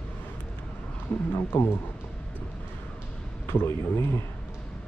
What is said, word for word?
なんかもうトロいよね。